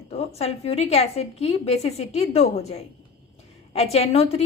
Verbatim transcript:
तो sulphuric acid की basicity दो हो जाएगी। H N O three